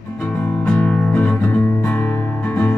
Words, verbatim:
(no speech)